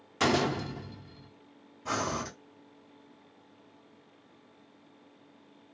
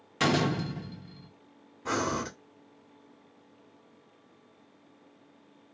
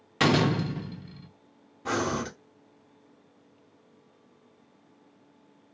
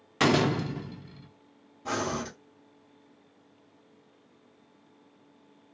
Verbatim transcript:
(no speech)